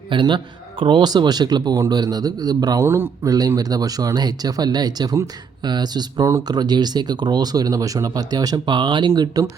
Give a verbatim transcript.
വരുന്ന ക്രോസ് പശുക്കളിപ്പോൾ കൊണ്ടുവരുന്നത്. ഇത് ബ്രൗണും വെള്ളയും വരുന്ന പശുവാണ്. എച്ച് എഫ് അല്ല, എച്ച് എഫും സ്വിസ് ബ്രൗൺ ജേഴ്സിയൊക്കെ ക്രോസ് വരുന്ന പശുവാണ്. അപ്പോൾ അത്യാവശ്യം പാലും കിട്ടും,